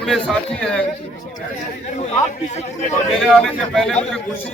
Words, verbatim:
अपने साथी हैं। मेरे आने से पहले मुझे खुशी